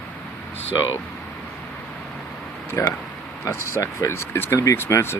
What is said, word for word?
So, yeah, that's the sacrifice. It's, it's going to be expensive.